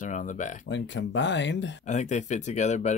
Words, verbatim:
around the back. When combined, I think they fit together better